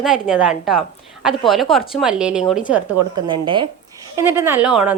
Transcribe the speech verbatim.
അരിഞ്ഞതാണ് കേട്ടോ. അതുപോലെ കുറച്ച് മല്ലിയിലയും കൂടി ചേർത്ത് കൊടുക്കുന്നുണ്ട്. എന്നിട്ട് നല്ലോണം